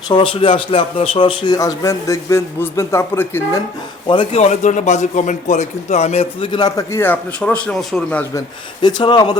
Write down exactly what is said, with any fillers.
সরাসরি আসলে আপনারা সরাসরি আসবেন, দেখবেন, বুঝবেন, তারপরে কিনবেন। অনেকেই অনেক ধরনের বাজে কমেন্ট করে, কিন্তু আমি এতদিকে না থাকি, আপনি সরাসরি আমার শোরুমে আসবেন। এছাড়াও আমাদের